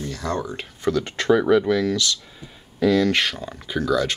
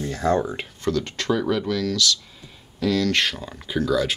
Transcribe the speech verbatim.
Howard for the Detroit Red Wings, and Sean, congratulations.